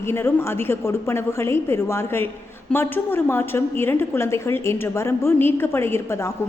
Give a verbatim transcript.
யினரும் அதிக கொடுப்பனவுகளை பெறுவார்கள். மற்றும் ஒரு மாற்றம் இரண்டு குழந்தைகள் என்ற வரம்பு நீக்கப்பட இருப்பதாகும்.